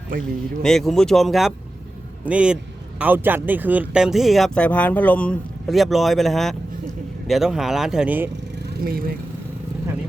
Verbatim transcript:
ไม่มีด้วยนี่คุณผู้ชมครับนี่เอาจัดนี่คือเต็มที่ครับสายพานพัดลมเรียบร้อยไปเลยฮะเดี๋ยวต้องหาร้านแถวนี้มีไหมแถวนี้